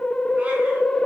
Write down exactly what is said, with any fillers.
(no speech)